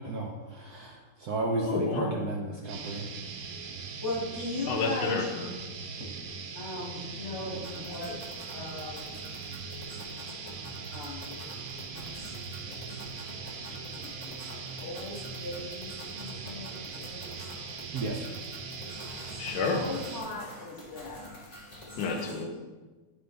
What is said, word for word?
I know. So I always like recommend this company. Well, do you oh, that's guys, better. Um, know what, uh, um, old days? Yes. Sure. Not too.